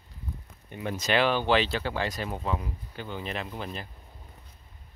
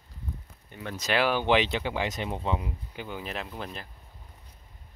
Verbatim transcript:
Thì mình sẽ quay cho các bạn xem một vòng cái vườn nha đam của mình nha.